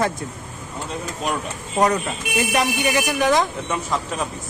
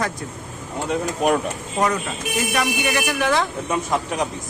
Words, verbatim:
খাচ্ছেন? আমাদের এখানে পরোটা। পরোটা এর দাম কি রেখেছেন দাদা? এর দাম সাত টাকা পিস।